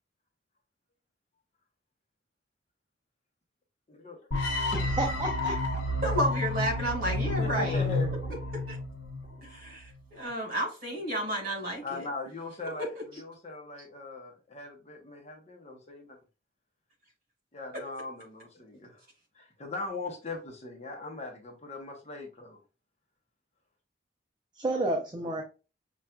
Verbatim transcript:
I'm over here laughing. I'm like, you're right. um, I'll sing. Y'all might not like uh, it. No, you don't sound like you don't sound like uh had a baby. Man, had a baby. Don't sing nothing. Yeah, no, no, no, no singing. Cause I don't want Steph to sing. I, I'm about to go put up my slave clothes. Shut up, some more.